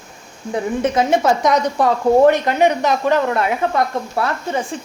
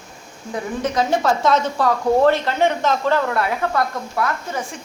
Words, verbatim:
இந்த ரெண்டு கண்ணு பத்தாதுப்பா, கோடி கண்ணு இருந்தால் கூட அவரோட அழகை பார்க்க பார்த்து ரசி